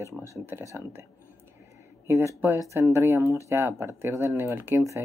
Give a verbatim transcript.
es más interesante. Y después tendríamos ya a partir del nivel quince